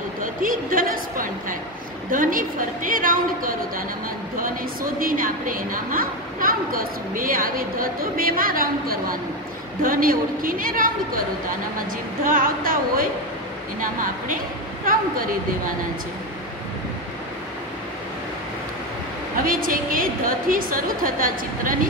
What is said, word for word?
ધથી ધનુષ પણ થાય. ધની ફરતે રાઉન્ડ કરો તો આનામાં ધને શોધીને આપણે એનામાં રાઉન્ડ કરશું. બે આવે ધ તો બેમાં રાઉન્ડ કરવાનું. ધને ઓળખીને રાઉન્ડ કરો તો આનામાં જે ધ આવતા હોય એનામાં આપણે રાઉન્ડ કરી દેવાના છે. હવે છે કે ધથી શરૂ થતા ચિત્રની